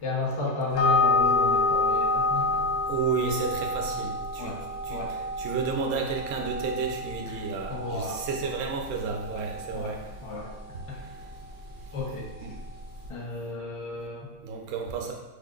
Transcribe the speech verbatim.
T'es à l'instant internet, pas besoin de parler. Oui, c'est très facile. Tu, ouais, tu, ouais. tu veux demander à quelqu'un de t'aider, tu lui dis. Euh, voilà. C'est vraiment faisable, ouais, c'est vrai. Ouais. Ok. Euh... Donc on passe à...